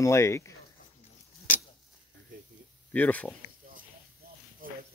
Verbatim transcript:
Lake. Beautiful.